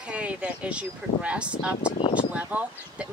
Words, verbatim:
okay that as you progress up to each level, that